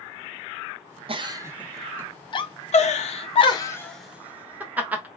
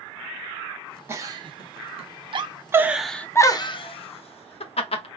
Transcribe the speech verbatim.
(no speech)